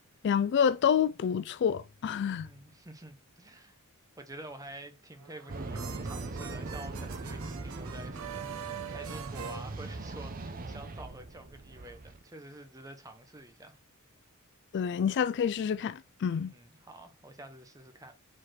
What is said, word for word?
两个都不错。嗯，我觉得我还挺佩服你能尝试的，像我可能就一直停留在什么开中国啊，或者说香草和巧克力味的，确实是值得尝试一下。对，你下次可以试试看。嗯。嗯，好，我下次试试看。